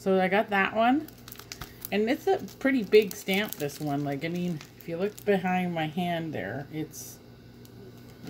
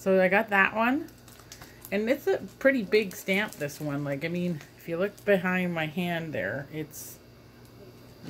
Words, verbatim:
So I got that one. And it's a pretty big stamp, this one. Like, I mean, if you look behind my hand there, it's